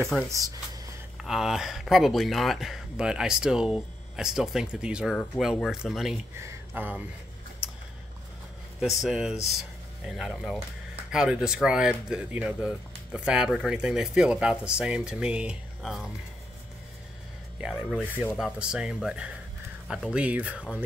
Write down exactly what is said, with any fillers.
difference? Uh, probably not, but I still I still think that these are well worth the money. Um, this is, and I don't know how to describe the you know the the fabric or anything. They feel about the same to me. Um, yeah, they really feel about the same, but I believe on